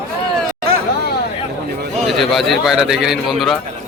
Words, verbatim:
এই যে বাজির পায়রা দেখে নিন বন্ধুরা।